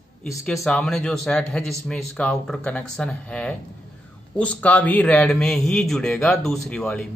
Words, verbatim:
इसके सामने जो सेट है जिसमें इसका आउटर कनेक्शन है उसका भी रेड में ही जुड़ेगा दूसरी वाली में।